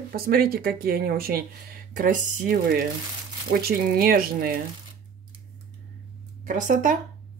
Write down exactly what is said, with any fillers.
Посмотрите, какие они очень красивые, очень нежные. Красота!